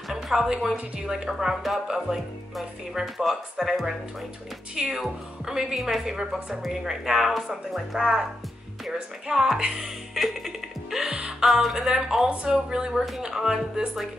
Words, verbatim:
I'm probably going to do like a roundup of like my favorite books that I read in twenty twenty-two, or maybe my favorite books I'm reading right now, something like that. Here is my cat. um, and then I'm also really working on this like